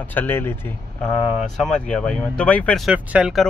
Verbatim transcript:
अच्छा ले ली थी, हाँ समझ गया भाई मैं। तो भाई फिर स्विफ्ट सेल करो।